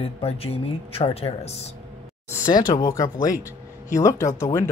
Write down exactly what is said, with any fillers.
By Jamie Charteris. Santa woke up late. He looked out the window.